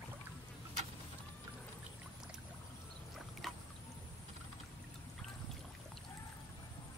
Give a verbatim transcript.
(no speech)